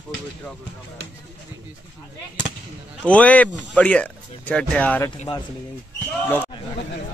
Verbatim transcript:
ओए बढ़िया चट यार बाहर चले गई।